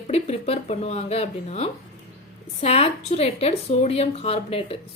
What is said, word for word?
எப்படி ப்ரிப்பேர் பண்ணுவாங்க அப்படின்னா, சேச்சுரேட்டட் சோடியம் கார்பனேட்